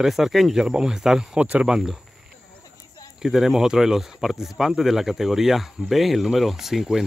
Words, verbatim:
Tres arqueños, ya los vamos a estar observando. Aquí tenemos otro de los participantes de la categoría B, el número cincuenta.